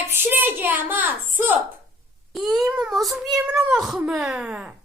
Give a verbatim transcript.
Pişirəcəyəm ha, su. İyi, mama, su yemirim axı mən.